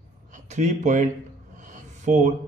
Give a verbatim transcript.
three point four